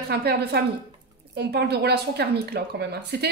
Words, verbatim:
un père de famille. On parle de relation karmique là quand même. Hein. C'était